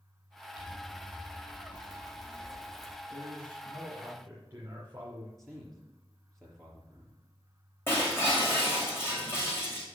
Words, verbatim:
There's no object in our following. Seems, said Father Brown.